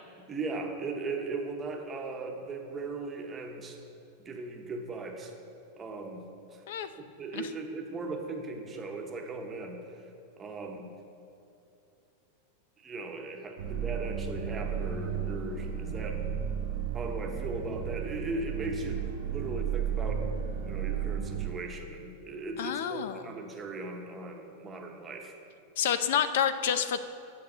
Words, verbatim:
Yeah, it, it, it will not, uh, they rarely end giving you good vibes. Um, it's, it, it's more of a thinking show. It's like, oh man, um, you know, did that actually happen, or, or is that, how do I feel about that? It, it, it makes you literally think about, you know, your current situation. It, it's, it's more Oh. commentary on, on modern life. So it's not dark just for